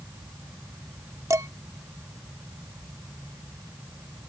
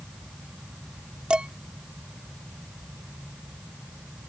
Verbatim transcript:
(no speech)